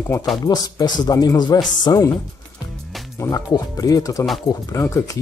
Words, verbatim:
encontrar duas peças da mesma versão, né? Uma na cor preta, outra na cor branca aqui.